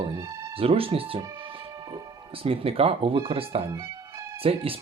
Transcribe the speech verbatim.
зручністю смітника у використанні. Це і